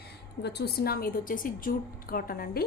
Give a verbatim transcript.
ఇంకా చూస్తున్నాం, ఇది వచ్చేసి జూట్ కాటన్ అండి.